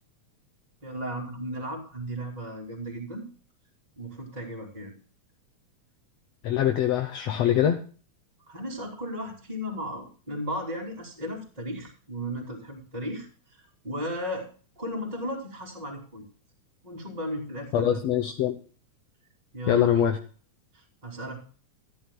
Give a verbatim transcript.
يلا يا عم نلعب، عندي لعبة جامدة جدا ومفروض تعجبك يعني. اللعبة ايه بقى؟ اشرحها لي كده. هنسأل كل واحد فينا مع من بعض يعني أسئلة في التاريخ، بما إن أنت بتحب التاريخ، وكل ما تغلط يتحسب عليك بوينت، ونشوف بقى مين في الآخر. خلاص ماشي يلا. يلا يلا انا بينا. موافق. هسألك